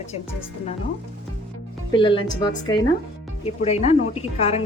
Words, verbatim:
పరిచయం చేస్తున్నాను. పిల్లల లంచ్ బాక్స్కైనా ఎప్పుడైనా నోటికి కారం